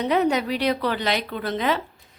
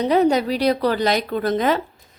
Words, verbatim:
இந்த வீடியோக்கு ஒரு லைக் கொடுங்க.